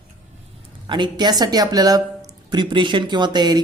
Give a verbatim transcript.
आणि त्यासाठी आपल्याला प्रिपरेशन किंवा तयारी